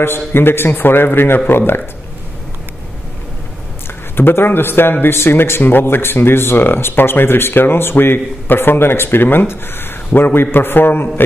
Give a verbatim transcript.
indexing for every inner product. To better understand this indexing bottlenecks in these uh, sparse matrix kernels, we performed an experiment where we perform a